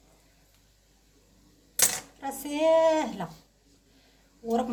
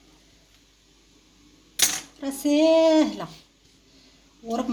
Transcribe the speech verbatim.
راه ساهله ورك